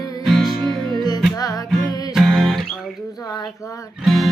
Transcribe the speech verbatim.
Şöyle takmış al dudaklar.